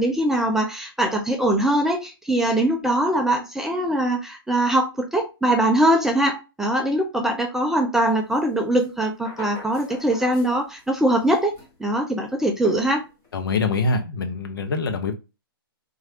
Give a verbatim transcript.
Đến khi nào mà bạn cảm thấy ổn hơn ấy, thì, à, đến lúc đó là bạn sẽ là là học một cách bài bản hơn chẳng hạn. Đó, đến lúc mà bạn đã có hoàn toàn là có được động lực hoặc hoặc là có được cái thời gian đó nó phù hợp nhất ấy, đó, thì bạn có thể thử ha. Đồng ý, đồng ý ha. Mình mình rất là đồng ý